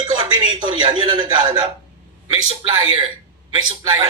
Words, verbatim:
Coordinator yan, yun ang naghahanap. May supplier. May supplier.